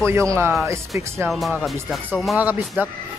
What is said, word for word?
po yung uh, specs niya mga kabisdak. So mga kabisdak,